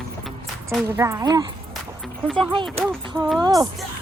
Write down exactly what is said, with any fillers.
ใจร้ายอ่ะฉันจะให้ลูกเธอ